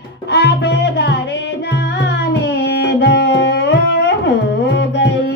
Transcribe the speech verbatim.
अब घर जाने दो हो गई।